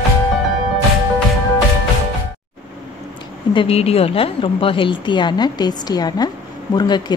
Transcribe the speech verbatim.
இந்த வீடியோல ரொம்ப ஹெல்த்தியான டேஸ்டியான முருங்கைக்கீரை